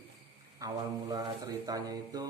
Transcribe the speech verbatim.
Awal mula ceritanya itu